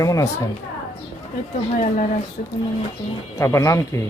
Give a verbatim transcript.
কেমন আছেন? এই তো ভাই আল্লাহর রাস্তায় কোনো মতে। আপনার নাম কি?